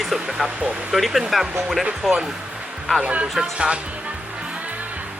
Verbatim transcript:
ที่สุดนะครับผมตัวนี้เป็นแบมบูนะทุกคนอ่ะลองดูชัดๆ